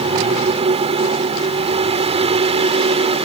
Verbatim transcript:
(no speech)